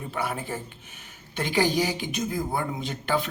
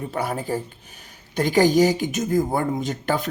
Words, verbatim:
पढ़ाने का तरीका ये है कि जो भी वर्ड मुझे टफ